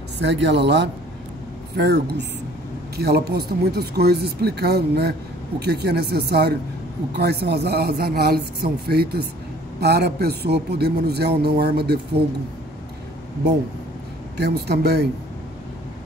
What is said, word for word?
segue ela lá, Fergus, que ela posta muitas coisas explicando, né, o que, que é necessário, quais são as, as análises que são feitas para a pessoa poder manusear ou não arma de fogo. Bom, temos também